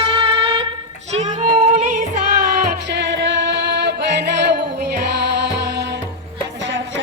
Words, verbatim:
शिकवणी साक्षर बनवूया.